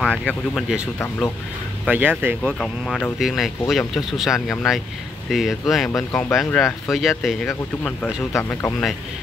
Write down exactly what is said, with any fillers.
Hòa cho các cô chú mình về sưu tầm luôn. Và giá tiền của cọng đầu tiên này của cái dòng chất Susan ngày hôm nay thì cửa hàng bên con bán ra với giá tiền cho các cô chú mình về sưu tầm cái cọng này